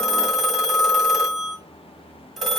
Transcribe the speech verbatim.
(no speech)